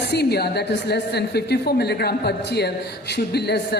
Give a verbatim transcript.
Thalassemia, that is less than fifty-four milligram per T L, should be less than